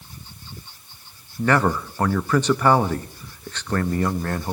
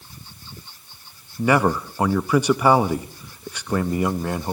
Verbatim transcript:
"Never, on your principality," exclaimed the young man